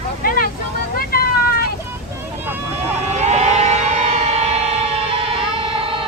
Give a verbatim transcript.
ด้านหลังชูมือขึ้นหน่อย